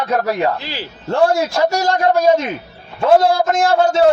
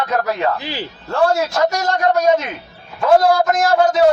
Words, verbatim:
ਲੱਖ ਰੁਪਇਆ ਜੀ। ਲਓ ਜੀ ਛੱਤੀ ਲੱਖ ਰੁਪਇਆ ਜੀ। ਬੋਲੋ ਆਪਣੀ ਆਫਰ ਦਿਓ।